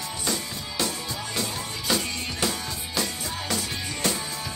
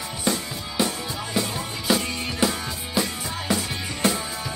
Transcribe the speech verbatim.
(no speech)